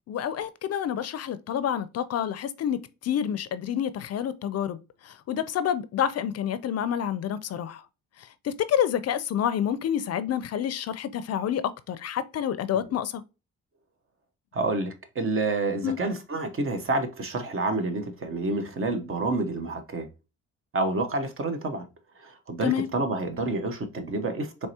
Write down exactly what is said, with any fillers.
وأوقات كده وأنا بشرح للطلبة عن الطاقة لاحظت إن كتير مش قادرين يتخيلوا التجارب، وده بسبب ضعف إمكانيات المعمل عندنا بصراحة. تفتكر الذكاء الصناعي ممكن يساعدنا نخلي الشرح تفاعلي أكتر حتى لو الأدوات ناقصة؟ هاقول لِك، ال الذكاء مم. الاصطناعي أكيد هيساعدِك في الشرح العملي اللي أنتِ بتعمليه من خلال برامج المحاكاة أو الواقع الافتراضي طبعًا. خُد بالِك تمام. الطلبة هيقدروا يعيشوا التجربة افتراضية